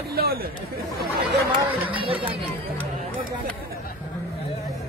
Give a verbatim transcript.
kilo